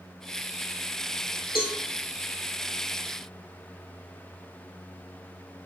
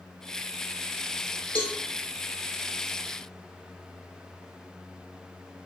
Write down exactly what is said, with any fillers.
(no speech)